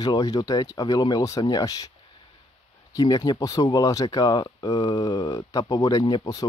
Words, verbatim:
až doteď a vylomilo se mě až tím, jak mě posouvala řeka, ta povodeň mě posouvala.